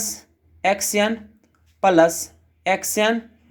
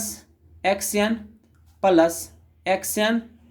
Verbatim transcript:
x N plus x N